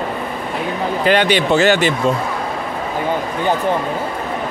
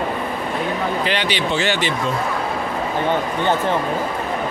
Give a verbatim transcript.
Queda tiempo, queda tiempo. Ahí va, mira este hombre, ¿no?